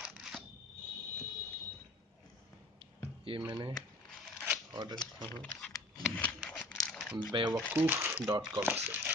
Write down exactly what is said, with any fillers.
ये मैंने ऑर्डर किया बेवकूफ डॉट कॉम से।